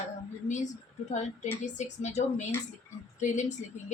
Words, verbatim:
means two thousand twenty six में जो mains prelims लिखेंगे